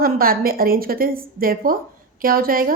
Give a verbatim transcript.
हम बाद में अरेंज करते हैं, देयरफॉर क्या हो जाएगा